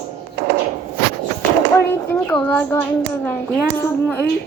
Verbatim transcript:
Ulitin ko, gagawin ko guys. Kuya, huwag mo, eh.